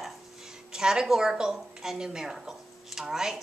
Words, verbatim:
Categorical and numerical, all right?